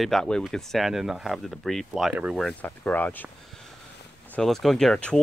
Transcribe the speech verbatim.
That way we can sand and not have the debris fly everywhere inside the garage. So let's go and get our tool.